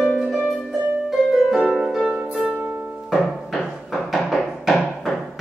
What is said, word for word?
(no speech)